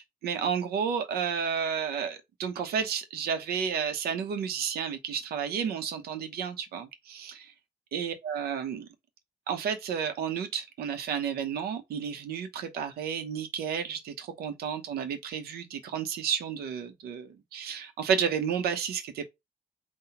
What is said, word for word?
Mais en gros, heu, donc en fait, j'avais, heu c'est un nouveau musicien avec qui je travaillais, mais on s'entendait bien, tu vois? Et hem, en fait, heu, en août, on a fait un événement. Il est venu préparé, nickel, j'étais trop contente. On avait prévu des grandes sessions de de en fait, j'avais mon bassiste qui était